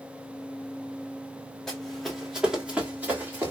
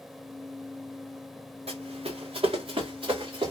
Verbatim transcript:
(no speech)